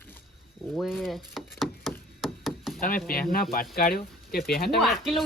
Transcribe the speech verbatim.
ઓએ તમે પહેના પટકાડ્યો કે પહેન તમે કિલો